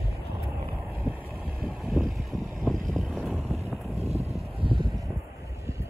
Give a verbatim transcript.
(no speech)